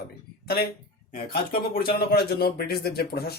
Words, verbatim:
তাহলে কাজকর্ম পরিচালনা করার জন্য ব্রিটিশদের যে প্রশাসন